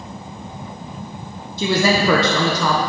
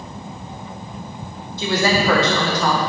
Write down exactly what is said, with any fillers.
She was then perched on the top